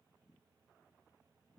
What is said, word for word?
(no speech)